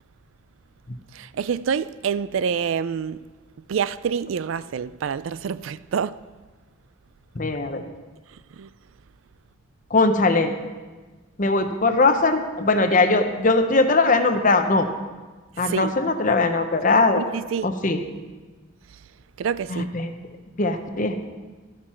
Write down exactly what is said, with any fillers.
Es que estoy entre mm, Piastri y Russell para el tercer puesto. Ver. Cónchale. Me voy por Russell. Bueno, ya yo, yo, yo te lo había nombrado. No. A Sí, Russell no te lo había sí, nombrado. sí, ¿O sí. sí? Creo que Ay, sí. Pe- Piastri.